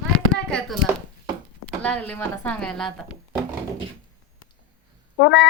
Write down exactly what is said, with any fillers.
माहित नाही काय तुला लागले मला सांगायला आता. तुला